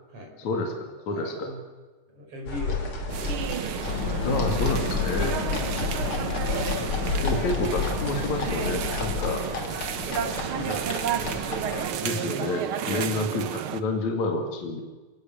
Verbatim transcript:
そうですか、そうですか。ああ、そうなんですね。でも結構学費もしますよね。なんか、ですよね。年額百何十万は普通に